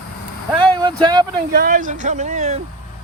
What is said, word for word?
Hey, what's happening, guys? I'm coming in.